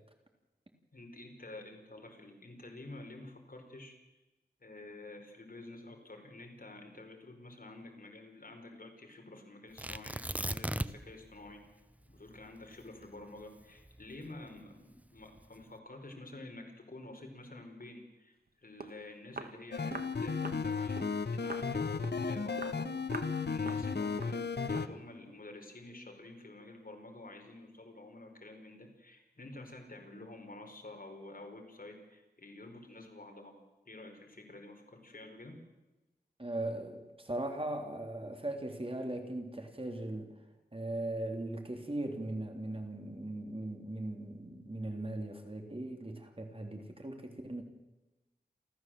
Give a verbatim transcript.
انت انت انت الله يخليك، انت ليه ما ليه ما فكرتش آه، في البيزنس اكتر؟ ان انت انت بتقول مثلا عندك مجال، عندك دلوقتي خبره في المجال الصناعي، في الذكاء الاصطناعي، بتقول كان عندك خبره في البرمجه. ليه ما ما ما فكرتش مثلا انك تكون وسيط مثلا بين ال- الناس اللي هي الناس اللي هم المدرسين الشاطرين في مجال البرمجه وعايزين يوصلوا لعملاء والكلام من ده، ان انت مثلا تعمل لهم منصه او او ويب سايت يربط الناس ببعضها. ايه رايك في الفكره دي؟ ما فكرتش فيها قبل كده؟ آه، بصراحة آه، فاكر فيها، لكن تحتاج ال- آه، الكثير من من من من من المال يا صديقي لتحقيق هذه الفكرة، والكثير من